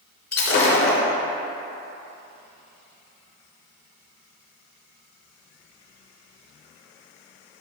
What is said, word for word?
(no speech)